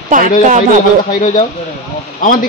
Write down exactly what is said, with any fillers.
side হয়ে যাও, side হয়ে যাও, আমার দিকে